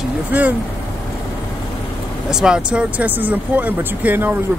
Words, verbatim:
You feel me? That's why a tug test is important, but you can't always